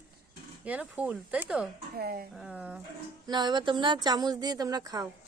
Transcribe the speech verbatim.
যেন ফুল, তাই তো? হ্যাঁ। না এবার তোমরা চামচ দিয়ে তোমরা খাও।